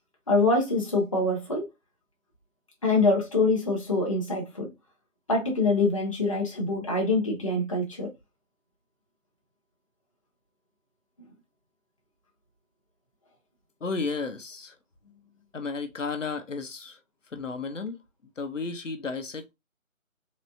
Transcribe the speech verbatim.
Her voice is so powerful and her stories are so insightful, particularly when she writes about identity and culture. Oh, yes. Americana is phenomenal. The way she dissects